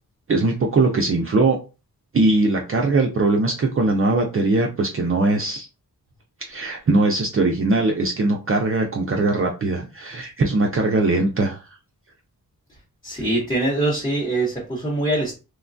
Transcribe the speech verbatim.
Es muy poco lo que se infló. Y la carga, el problema es que con la nueva batería, pues que no es, no es este original, es que no carga con carga rápida. Es una carga lenta. Sí, tiene, eso sí, eh, se puso muy al estilo.